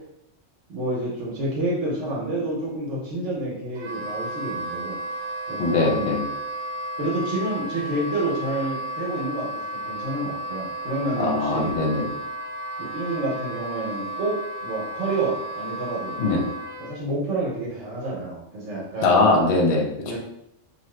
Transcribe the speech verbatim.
뭐 이제 좀 제 계획대로 잘 안 돼도 조금 더 진전된 계획으로 나올 수도 있는 거고. 그래서 네, 네. 그래도 지금 제 계획대로 잘 되고 있는 것 같아서 괜찮은 것 같고요. 그러면 아, 혹시 네네. 삐님 같은 경우에는 꼭 뭐 커리어 아니더라도 네. 사실 목표라는 게 되게 다양하잖아요. 그래서 약간 아, 네네. 그쵸.